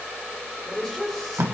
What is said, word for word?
But it's just